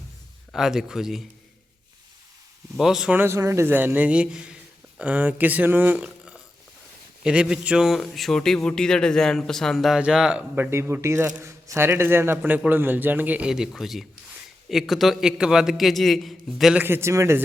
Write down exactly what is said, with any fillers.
ਆ ਦੇਖੋ ਜੀ, ਬਹੁਤ ਸੋਹਣੇ ਸੋਹਣੇ ਡਿਜ਼ਾਈਨ ਨੇ ਜੀ। ਕਿਸੇ ਨੂੰ ਇਹਦੇ ਵਿੱਚੋਂ ਛੋਟੀ ਬੂਟੀ ਦਾ ਡਿਜ਼ਾਇਨ ਪਸੰਦ ਆ ਜਾਂ ਵੱਡੀ ਬੂਟੀ ਦਾ, ਸਾਰੇ ਡਿਜ਼ਾਇਨ ਆਪਣੇ ਕੋਲ ਮਿਲ ਜਾਣਗੇ। ਇਹ ਦੇਖੋ ਜੀ, ਇੱਕ ਤੋਂ ਇੱਕ ਵੱਧ ਕੇ ਜੀ ਦਿਲ ਖਿੱਚਵੇਂ ਡਿਜ਼ਾਇਨ